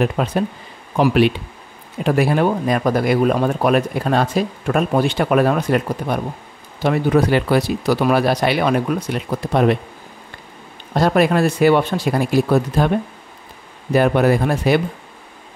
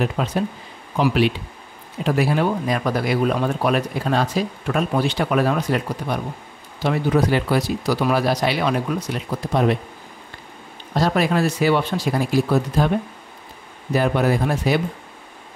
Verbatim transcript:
Hundred percent complete. এটা দেখে নেব। নেওয়ার পর দেখো এগুলো আমাদের কলেজ এখানে আছে, টোটাল পঁচিশটা কলেজ আমরা সিলেক্ট করতে পারবো। তো আমি দুটো সিলেক্ট করেছি, তো তোমরা যা চাইলে অনেকগুলো সিলেক্ট করতে পারবে। আসার পর এখানে যে সেভ অপশান সেখানে ক্লিক করে দিতে হবে। দেওয়ার পরে এখানে সেভ